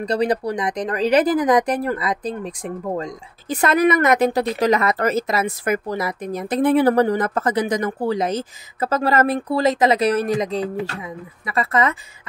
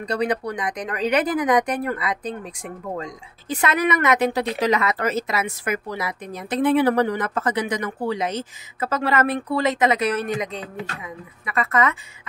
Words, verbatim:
Gawin na po natin or i-ready na natin yung ating mixing bowl. Isalin lang natin to dito lahat or i-transfer po natin yan. Tingnan nyo naman, oh, napakaganda ng kulay. Kapag maraming kulay talaga yung inilagay nyo dyan. Nakaka